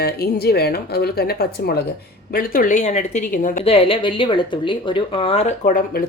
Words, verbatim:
ഇഞ്ചി വേണം, അതുപോലെ തന്നെ പച്ചമുളക്. വെളുത്തുള്ളി ഞാൻ എടുത്തിരിക്കുന്നത് ഇതേലെ വലിയ വെളുത്തുള്ളി ഒരു ആറ് കുടം വെളുത്തുള്ളി